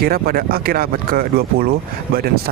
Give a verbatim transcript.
Kira pada akhir abad ke dua puluh, Badan